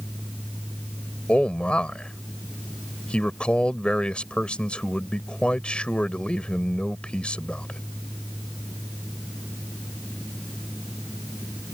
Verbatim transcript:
Oh my! He recalled various persons who would be quite sure to leave him no peace about it.